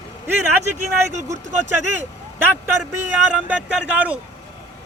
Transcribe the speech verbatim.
ఈ రాజకీయ నాయకులు గుర్తుకొచ్చేది డాక్టర్ బిఆర్ అంబేద్కర్ గారు.